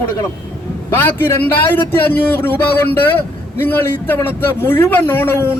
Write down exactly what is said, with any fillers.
കൊടുക്കണം. ബാക്കി രണ്ടായിരത്തി അഞ്ഞൂറ് രൂപ കൊണ്ട് നിങ്ങൾ ഇത്തവണത്തെ മുഴുവൻ ഓണവും